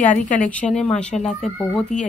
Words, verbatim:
प्यारी कलेक्शन है माशाल्लाह से, बहुत ही